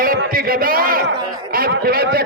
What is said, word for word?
ती गदा आज कुणाच्या